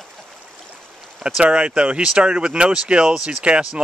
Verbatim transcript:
That's all right though. He started with no skills. He's casting